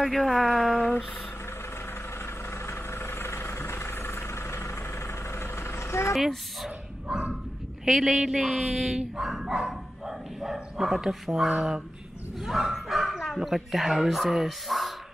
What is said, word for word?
Your house. Yes. Hey, Lily. Look at the farm. Look at the houses.